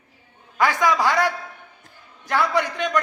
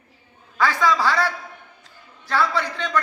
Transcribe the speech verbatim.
ऐसा भारत जहां पर इतने बड़े